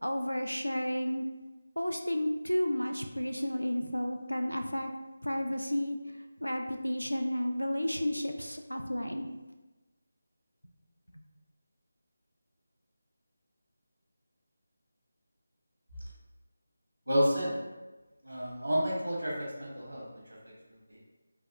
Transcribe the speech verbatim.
Oversharing, posting too much personal info can affect privacy, reputation, and relationships offline. Well said. Uh, online culture affects mental health, which affects well being.